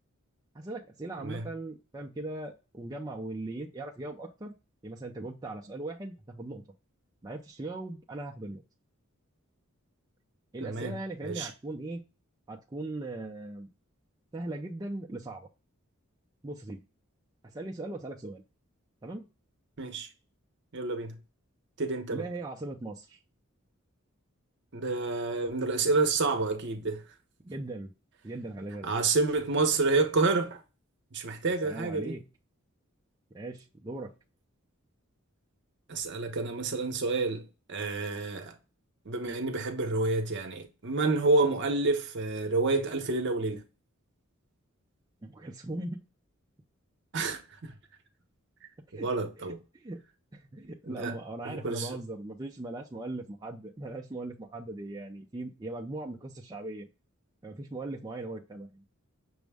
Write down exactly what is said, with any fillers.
هسألك أسئلة تمام. عامة فاهم كده ونجمع، واللي يعرف يجاوب أكتر. يعني مثلا أنت جاوبت على سؤال واحد هتاخد نقطة، ما عرفتش تجاوب أنا هاخد النقطة. إيه الأسئلة تمام يعني فاهمني ماشي. هتكون إيه؟ هتكون آه، سهلة جدا لصعبة. بص يا سيدي، هسألني سؤال وأسألك سؤال. تمام؟ ماشي يلا بينا. ابتدي انت ما بقى. هي عاصمة مصر؟ ده من الأسئلة الصعبة أكيد ده. جدا جدا، خلي بالك. عاصمة مصر هي القاهرة، مش محتاجة سلام حاجة دي. عليك. ماشي دورك. أسألك أنا مثلا سؤال آه بما إني بحب الروايات، يعني من هو مؤلف آه رواية ألف ليلة وليلة؟ أم كلثوم. غلط طبعا. لا لا، ما انا أم عارف، انا كلثوم. بهزر. مفيش، ملهاش مؤلف محدد، ملهاش مؤلف محدد. يعني في هي مجموعه من القصص الشعبيه، فمفيش مؤلف معين هو يكتبها يعني.